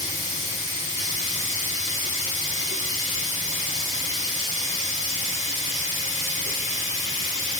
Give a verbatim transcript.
(no speech)